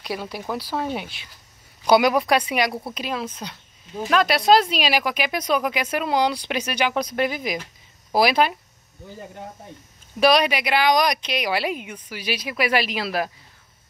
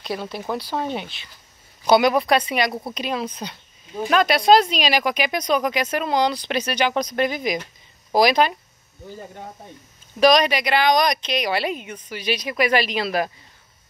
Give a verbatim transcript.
Porque não tem condições, gente. Como eu vou ficar sem água com criança? Dois não, até sozinha, né? Qualquer pessoa, qualquer ser humano precisa de água para sobreviver. Oi, Antônio? Dois degraus tá aí. Dois degraus, ok. Olha isso, gente, que coisa linda.